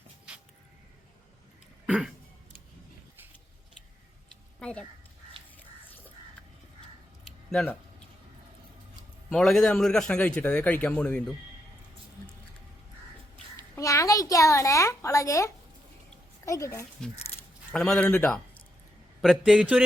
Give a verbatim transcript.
ഇതാണ്ട മുളക് നമ്മളൊരു കഷ്ണം കഴിച്ചിട്ട് അത് കഴിക്കാൻ പോണു വീണ്ടും. ഞാൻ കഴിക്കാവാണേ മുളക് കഴിക്കട്ടെ. നല്ല മധുരം ഉണ്ട് കേട്ടാ. പ്രത്യേകിച്ച് ഒരു